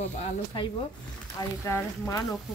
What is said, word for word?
ভালো খাইব আর এটার মানও খুব